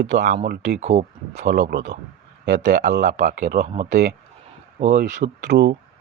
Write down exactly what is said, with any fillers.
তো আমলটি খুব ফলপ্রদ। এতে আল্লাহ পাকের রহমতে ওই শত্রু